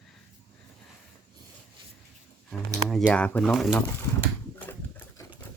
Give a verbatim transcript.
อ่ายาเพิ่นน้อยเนาะ